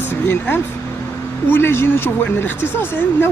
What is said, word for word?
سبعين ألف، ولا جينا نشوفوا ان الاختصاص عندنا